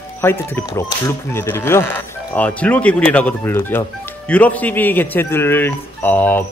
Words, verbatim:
화이트 트리플로 블루품 얘들이고요. 어, 진로개구리라고도 불르죠. 유럽 씨비 개체들 어,